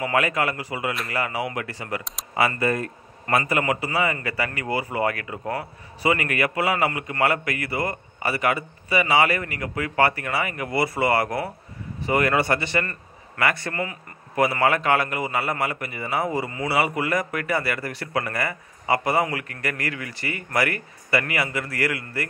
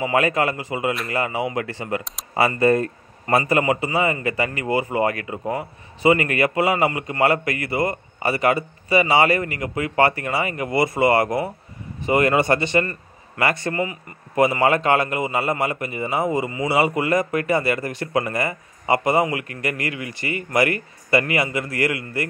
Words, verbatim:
நம்ம மழைக்காலங்கள் சொல்கிறோம் இல்லைங்களா, நவம்பர் டிசம்பர் அந்த மந்தில் மட்டும்தான் இங்கே தண்ணி ஓவர்ஃப்ளோ ஆகிட்டு இருக்கும். ஸோ நீங்கள் எப்போல்லாம் நம்மளுக்கு மழை பெய்யுதோ அதுக்கு அடுத்த நாளே நீங்கள் போய் பார்த்தீங்கன்னா இங்கே ஓவர்ஃப்ளோ ஆகும். ஸோ என்னோடய சஜஷன் மேக்ஸிமம் இப்போ அந்த மழை காலங்கள் ஒரு நல்ல மழை பெஞ்சதுன்னா ஒரு மூணு நாளுக்குள்ளே போய்ட்டு அந்த இடத்த விசிட் பண்ணுங்கள். அப்போ தான் உங்களுக்கு இங்கே நீர்வீழ்ச்சி மாதிரி தண்ணி அங்கேருந்து ஏரிலேருந்து